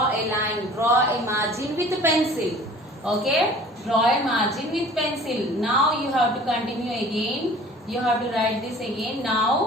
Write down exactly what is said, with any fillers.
a line, draw a margin with pencil. Okay, draw a margin with pencil. Now you have to continue again. You have to write this again. Now